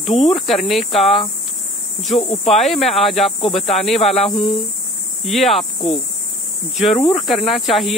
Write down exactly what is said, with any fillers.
दूर करने का जो उपाय मैं आज आपको बताने वाला हूँ ये आपको जरूर करना चाहिए।